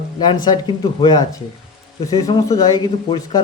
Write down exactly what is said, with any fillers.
Landslide কিন্তু হয়ে আছে। তো সেই সমস্ত জায়গায় কিন্তু পরিষ্কার